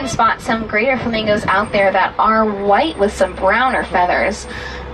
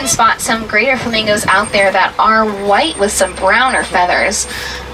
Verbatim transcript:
Spot some greater flamingos out there that are white with some browner feathers.